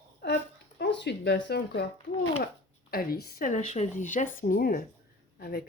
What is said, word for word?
Hop. Ensuite, bah, c'est encore pour Alice. Elle a choisi Jasmine avec